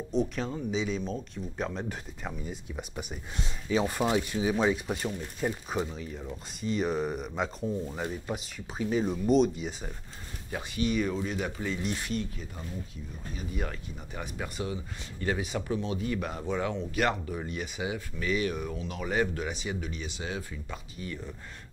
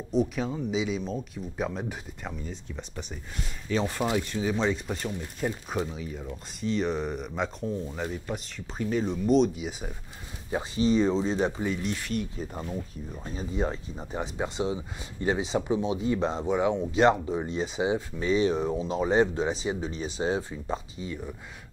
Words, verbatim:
aucun élément qui vous permette de déterminer ce qui va se passer. Et enfin, excusez-moi l'expression, mais quelle connerie. Alors, si euh, Macron n'avait pas supprimé le mot d'I S F, c'est-à-dire si, au lieu d'appeler l'I F I, qui est un nom qui ne veut rien dire et qui n'intéresse personne, il avait simplement dit, ben voilà, on garde l'I S F, mais euh, on enlève de l'assiette de l'I S F une partie... Euh,